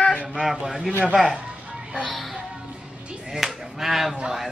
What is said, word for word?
My boy, give me a five. That's my boy.